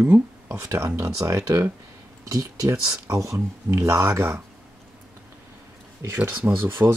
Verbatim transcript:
Auf der anderen Seite liegt jetzt auch ein Lager. Ich werde das mal so vorsichtig